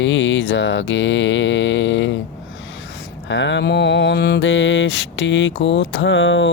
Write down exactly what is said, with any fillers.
জাগে এমন দেশটি কোথাও